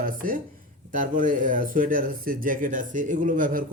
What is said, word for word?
আছে, তারপরে সোয়েটার আছে, জ্যাকেট আছে, এগুলো ব্যবহার